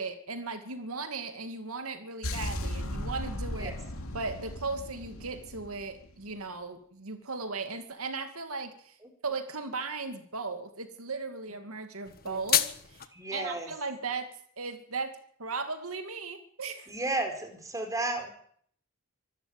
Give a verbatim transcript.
it, and like you want it and you want it really badly and you want to do it, yes. But the closer you get to it, you know, you pull away. And so, and I feel like, so it combines both. It's literally a merger of both. Yes. And I feel like that's, it, that's probably me. Yes. So that